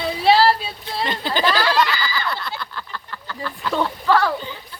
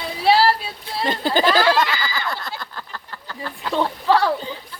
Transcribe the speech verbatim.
I love you too. Diyos ko pa.